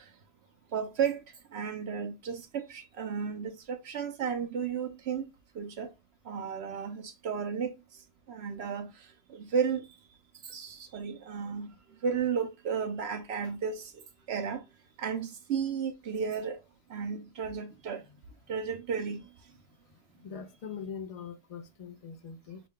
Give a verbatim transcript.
Perfect and uh, description, uh, descriptions. And do you think future or uh, historians and uh, will sorry uh, will look uh, back at this era and see a clear and trajectory trajectory? That's the million dollar question, isn't it?